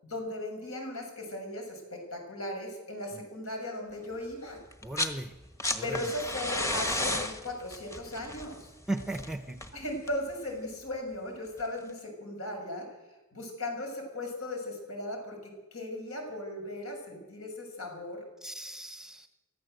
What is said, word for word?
donde vendían unas quesadillas espectaculares en la secundaria donde yo iba. Órale. Pero eso fue hace cuatrocientos años. Entonces, en mi sueño, yo estaba en mi secundaria buscando ese puesto desesperada porque quería volver a sentir ese sabor